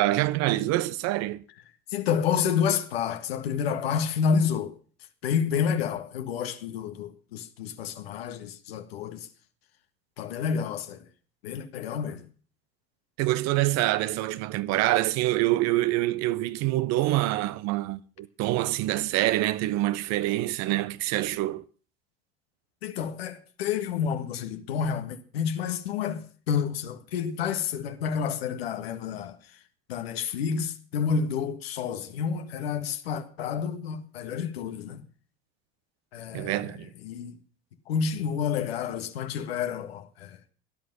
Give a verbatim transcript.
Ah, já finalizou essa série? Então, vão ser duas partes. A primeira parte finalizou. Bem, bem legal. Eu gosto do, do- dos, dos personagens, dos atores. Tá bem legal a série. Bem legal mesmo. Você gostou dessa, dessa última temporada? Assim, eu, eu, eu, eu, eu vi que mudou uma, uma, o tom assim da série, né? Teve uma diferença, né? O que que você achou? Então, é, teve uma mudança de tom realmente, mas não é tão, sabe? Porque tá esse- da- daquela série da leva da, da Netflix, Demolidor sozinho era disparado a melhor de todas, né? É verdade. E, e continua legal. Eles mantiveram.